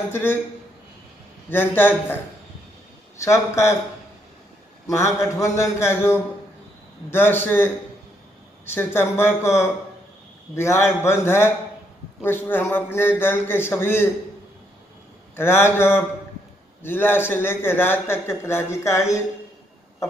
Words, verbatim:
जनता दल सबका महागठबंधन का जो दस सितंबर को बिहार बंद है, उसमें हम अपने दल के सभी राज्य और जिला से लेकर राज्य तक के पदाधिकारी